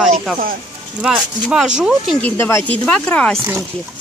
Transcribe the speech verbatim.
шариков. Два, два желтеньких давайте и два красненьких.